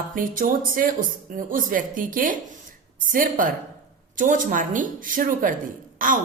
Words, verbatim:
अपनी चोंच से उस उस व्यक्ति के सिर पर चोंच मारनी शुरू कर दी। आओ